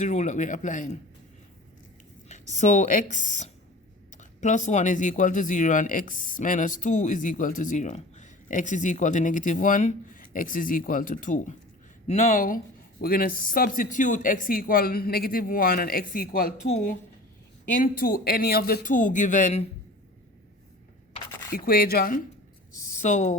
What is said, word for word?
the rule that we're applying. So x plus one is equal to zero and x minus two is equal to zero. X is equal to negative one, x is equal to two. Now we're going to substitute x equal negative one and x equal two into any of the two given equation. So